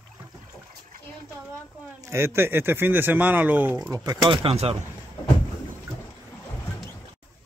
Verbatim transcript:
Y un tabaco en el... Este, este fin de semana lo, los pescados descansaron.